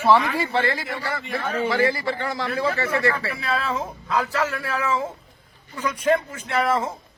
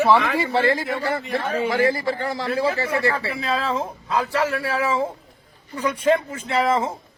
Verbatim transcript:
स्वामी जी बरेली प्रकरण बरेली प्रकरण मामले को कैसे देखते हैं? आया हूँ, हालचाल लेने आया हूँ, कुशल क्षेम पूछने आया हूँ।